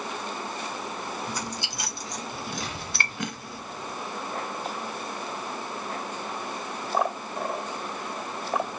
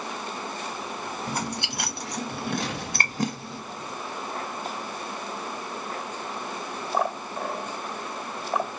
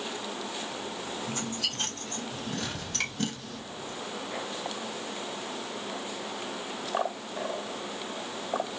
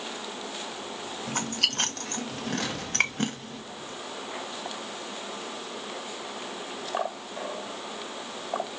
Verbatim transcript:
(no speech)